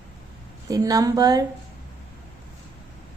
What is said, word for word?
The number